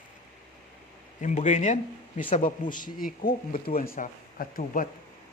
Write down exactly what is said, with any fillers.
Imbagay niyan, misabab mo si iko, batuan sa katubat.